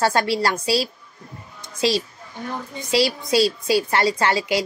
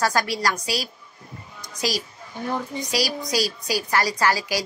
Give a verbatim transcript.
sasabihin lang, safe, safe, safe, safe, safe, salit-salit kayo.